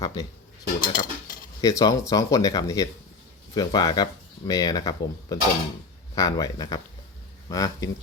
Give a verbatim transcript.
พับนี่สูตรนะครับเห็ดสองสองคนนะครับนี่เห็ดเฟืองฟ้าครับแม่นะครับผมเป็นต้นทานไว้นะครับมากิน